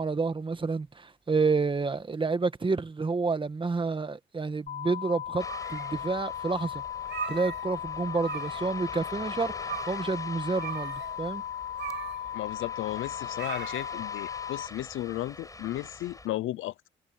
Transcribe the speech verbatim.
على ظهره مثلا. آه، لعيبه كتير هو لمها، يعني بيضرب خط الدفاع في لحظه تلاقي الكرة في الجون برضه، بس هو كفينشر هو مش قد مش زي رونالدو، فاهم؟ ما بالظبط، هو ميسي بصراحه انا شايف ان، بص، ميسي ورونالدو، ميسي موهوب اكتر،